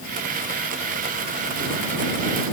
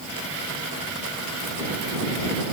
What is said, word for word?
(no speech)